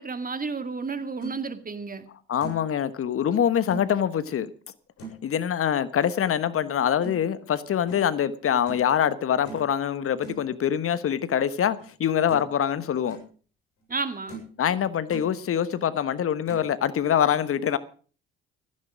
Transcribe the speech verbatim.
ற மாதிரி ஒரு உணர்வு உணர்ந்திருப்பீங்க. ஆமாங்க. எனக்கு ரொம்பவுமே சங்கட்டமா போச்சு. இது என்னன்னா கடைசில நான் என்ன பண்ட்டேன்னா, அதாவது ஃபர்ஸ்ட்டு வந்து அந்த ப அவன் யார் அடுத்து வரப்போறாங்கங்கிறத பத்தி கொஞ்சம் பெருமையா சொல்லிட்டு, கடைசியா இவங்க தான் வரப்போறாங்கன்னு சொல்லுவோம். ஆமா. நான் என்ன பண்ட்டேன், யோசிச்சு யோசிச்சு பார்த்தேன் மண்டையில ஒண்ணுமே வரல. அடுத்து இவங்க தான் வராங்கன்னு சொல்லிட்டு நான்